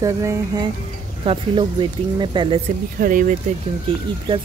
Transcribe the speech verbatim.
कर रहे हैं। काफ़ी लोग वेटिंग में पहले से भी खड़े हुए थे क्योंकि ईद का